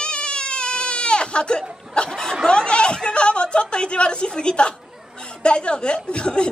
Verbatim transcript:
吐く。ごめん、熊もちょっと意地悪しすぎた。大丈夫？ごめん。